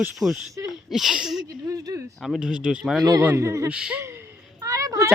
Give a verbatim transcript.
ফুসফুস আমি ঢুস ঢুস মানে নো গন্ধ।